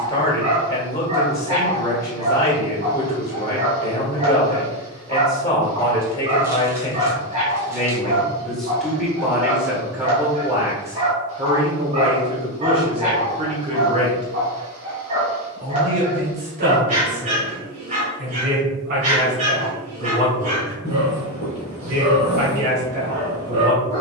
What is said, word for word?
started and looked in the same direction as I did, which was right down the gully, and saw what had taken my attention, namely, the stooping bodies of a couple of blacks hurrying away through the bushes at a pretty good rate. Only a bit stunned, and then I gasped out the one word. Then I gasped out the one word.